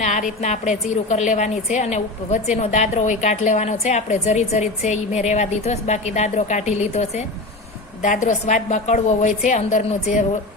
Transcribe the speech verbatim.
આ રીતના આપણે જીરું કરી લેવાની છે અને વચ્ચેનો દાદરો હોય કાઢ લેવાનો છે. આપણે જરી જરી છે એ મેં રેવા દીધો, બાકી દાદરો કાઢી લીધો છે. દાદરો સ્વાદમાં કડવો હોય છે, અંદરનું જે